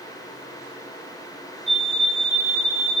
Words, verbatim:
(no speech)